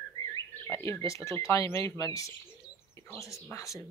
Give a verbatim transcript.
Like even just little tiny movements, it causes massive